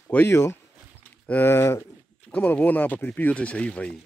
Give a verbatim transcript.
Kwa hiyo uh, kama unavyoona hapa pilipili yote ishaiva hii.